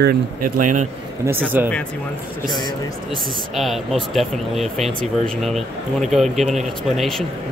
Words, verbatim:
in Atlanta, and this Got is a fancy ones to this show you at least. This is uh, most definitely a fancy version of it. You want to go and give it an explanation?